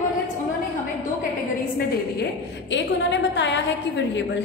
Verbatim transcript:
उन्होंने हमें दो कैटेगरीज में दे दिए। एक उन्होंने बताया है कि वेरिएबल